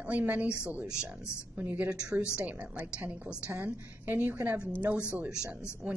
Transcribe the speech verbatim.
many solutions when you get a true statement like ten equals ten, and you can have no solutions when